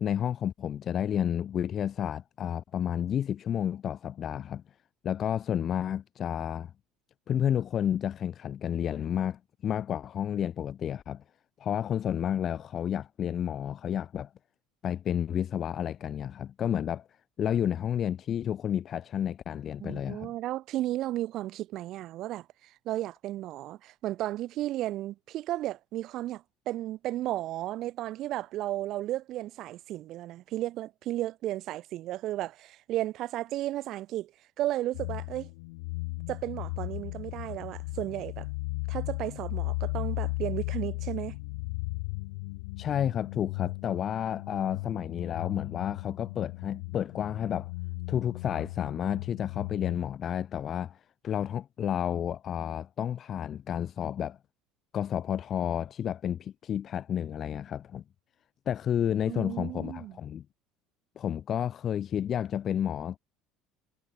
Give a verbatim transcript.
ในห้องของผมจะได้เรียนวิทยาศาสตร์อ่าประมาณยี่สิบชั่วโมงต่อสัปดาห์ครับแล้วก็ส่วนมากจะเพื่อนๆทุกคนจะแข่งขันกันเรียนมากมากกว่าห้องเรียนปกติอะครับเพราะว่าคนส่วนมากแล้วเขาอยากเรียนหมอเขาอยากแบบไปเป็นวิศวะอะไรกันเนี่ยครับก็เหมือนแบบเราอยู่ในห้องเรียนที่ทุกคนมี passion ในการเรียนอ๋อไปเลยอะครับ แล้วทีนี้เรามีความคิดไหมอะว่าแบบเราอยากเป็นหมอเหมือนตอนที่พี่เรียนพี่ก็แบบมีความอยากเป็นเป็นหมอในตอนที่แบบเราเราเลือกเรียนสายศิลป์ไปแล้วนะพี่เลือกพี่เลือกเรียนสายศิลป์ก็คือแบบเรียนภาษาจีนภาษาอังกฤษก็เลยรู้สึกว่าเอ้ยจะเป็นหมอตอนนี้มันก็ไม่ได้แล้วอะส่วนใหญ่แบบถ้าจะไปสอบหมอก็ต้องแบบเรียนวิทย์คณิตใช่ไหมใช่ครับถูกครับแต่ว่าอ่าสมัยนี้แล้วเหมือนว่าเขาก็เปิดให้เปิดกว้างให้แบบทุกๆสายสามารถที่จะเข้าไปเรียนหมอได้แต่ว่าเราต้องเราอ่าต้องผ่านการสอบแบบกสพทที่แบบเป็นทีแพทหนึ่งอะไรเงี้ยครับผมแต่คือในอืส่วนของผมอะครับผมมผมก็เคยคิดอยากจะเป็นหมอ